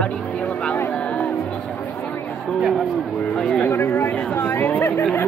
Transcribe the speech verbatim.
How do you feel about the T V show? So weird.